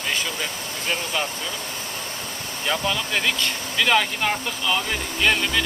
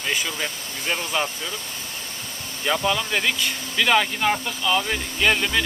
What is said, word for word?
Meşhur ben güzel kızartıyorum. Yapalım dedik. Bir dahakine artık abi geldi mi